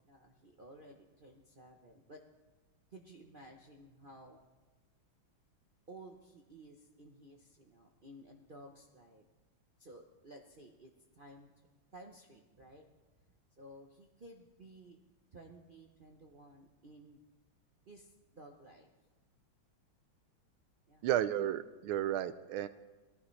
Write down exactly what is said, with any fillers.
Uh, he already turned seven. But could you imagine how old he is in his, you know, in a dog's life? So let's say it's time time street, right? So he could be twenty, twenty-one in his dog life. Yeah. Yeah, you're you're right. And